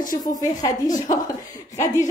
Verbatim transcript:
تشوفوا فيه خديجه خديجه